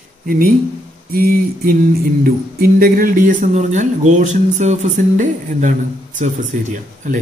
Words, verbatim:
ഇനി ഈ in into integral D S എന്ന് പറഞ്ഞാൽ ഗോഷൻ സർഫസിന്റെ എന്താണ് സർഫസ് ഏരിയ അല്ലെ.